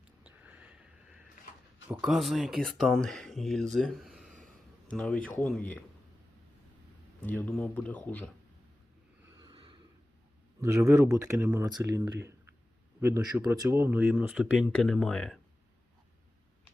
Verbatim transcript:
Показує, який стан гільзи. Навіть хон є. Я думав, буде хуже. Даже вироботки нема на циліндрі. Видно, що працював, але іменно ступеньки немає.